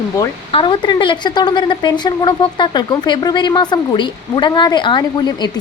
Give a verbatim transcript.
അറുപത്തിരണ്ട് ലക്ഷത്തോളം വരുന്ന പെൻഷൻ ഗുണഭോക്താക്കൾക്കും ഫെബ്രുവരി മാസം കൂടി മുടങ്ങാതെ ആനുകൂല്യം എത്തിച്ചു.